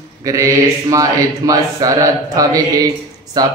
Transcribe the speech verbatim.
ग्रीष्म इद्मः शरद्धविः